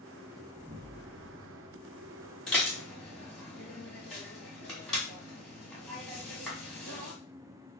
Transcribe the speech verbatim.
(no speech)